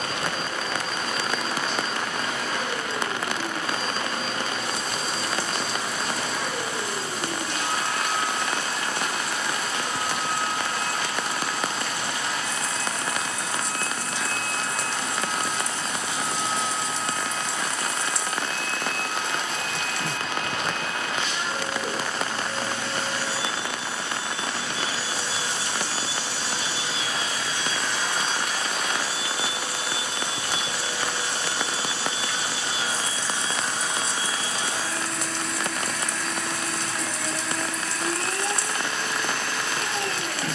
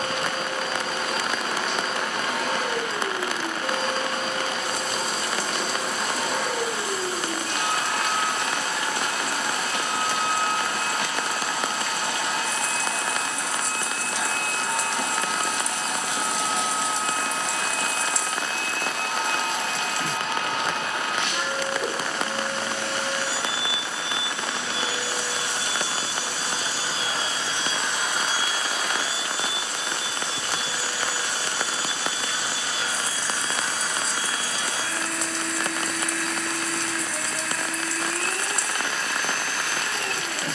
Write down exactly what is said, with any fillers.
(no speech)